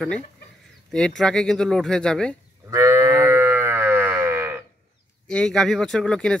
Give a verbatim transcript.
তো এই ট্রাকে কিন্তু লোড হয়ে যাবে। এই গাভী বাছুরগুলো কিনেছে